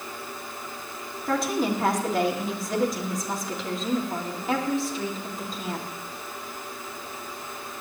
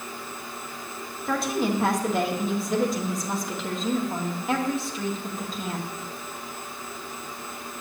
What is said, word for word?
D'Artagnan passed the day in exhibiting his musketeer's uniform in every street of the camp.